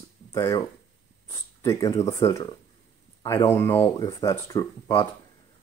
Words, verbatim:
they stick into the filter. I don't know if that's true, but